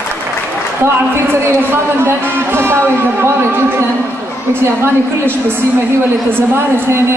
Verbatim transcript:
طبعا في طريقة خامن دان كفاوي جبارة جدا، مثل أغاني كلش بسيمة هي ولد زمان خينة